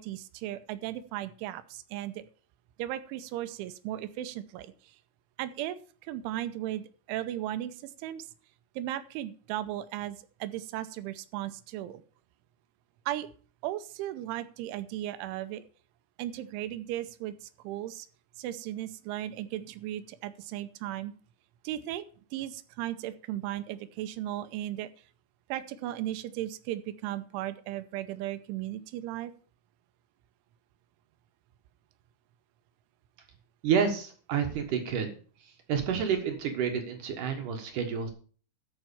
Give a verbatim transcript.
to identify gaps and direct resources more efficiently. And if combined with early warning systems, the map could double as a disaster response tool. I also like the idea of integrating this with schools so students learn and contribute at the same time. Do you think these kinds of combined educational and practical initiatives could become part of regular community life? Yes, I think they could, especially if integrated into annual schedules.